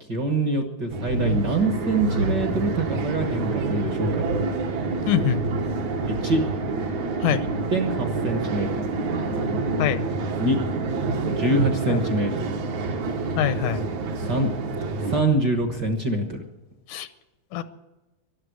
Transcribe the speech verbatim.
気温によって最大何センチメートル高さが変化するでしょうか。うんうん。いち、はい、いってんはちセンチメートル。はい。に、じゅうはちセンチメートル。はいはい。さん、さんじゅうろくセンチメートル。あ